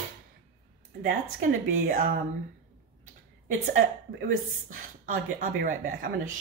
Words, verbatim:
that's going to be, um, it's a, it was, I'll get, I'll be right back. I'm going to